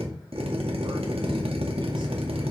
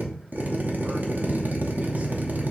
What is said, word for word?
(no speech)